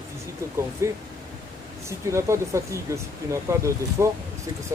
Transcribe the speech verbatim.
physique qu'on fait. Si tu n'as pas de fatigue, si tu n'as pas d'effort, c'est que ça